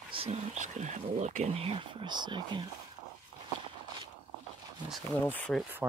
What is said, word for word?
So I'm just going to have a look in here for a second. There's a little fruit for